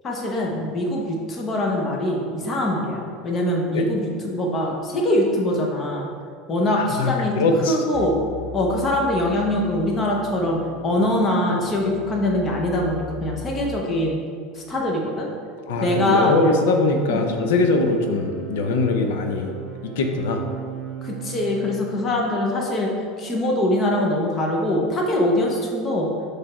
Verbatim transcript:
사실은 미국 유튜버라는 말이 이상한 말이야. 왜냐면 네. 미국 유튜버가 세계 유튜버잖아. 워낙 아, 시장이 또 그렇지. 크고, 어, 그 사람들 영향력은 우리나라처럼 언어나 지역에 국한되는 게 아니다 보니까 그냥 세계적인 스타들이거든? 아, 그럼 내가, 영어를 쓰다 보니까 전 세계적으로 좀 영향력이 많이 있겠구나. 그치. 그래서 그 사람들은 사실 규모도 우리나라랑 너무 다르고, 타겟 오디언스층도